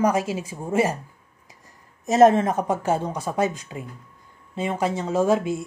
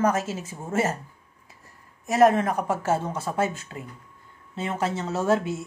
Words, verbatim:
makikinig siguro yan. Eh lalo na kapag ka doon ka sa five string, na yung kanyang lower B